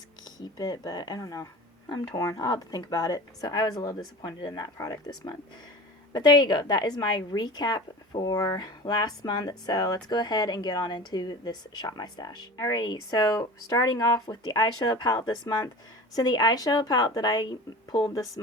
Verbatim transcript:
keep it, but I don't know. I'm torn. I'll have to think about it. So I was a little disappointed in that product this month. But there you go. That is my recap for last month. So let's go ahead and get on into this Shop My Stash. Alrighty, so starting off with the eyeshadow palette this month. So the eyeshadow palette that I pulled this